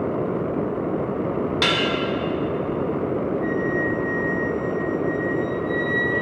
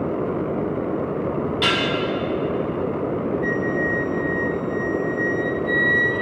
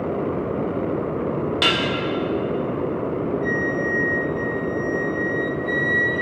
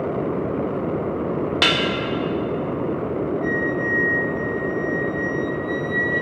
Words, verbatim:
(no speech)